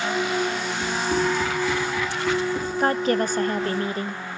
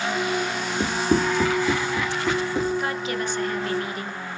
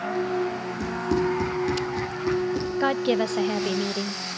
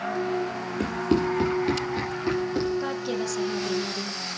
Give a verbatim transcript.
God give us a happy meeting.